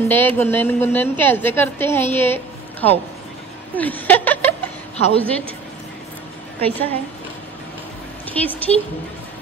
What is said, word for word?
अंडे गुनन गुनन कैसे करते हैं ये? खाओ। How is it? कैसा है? टेस्टी?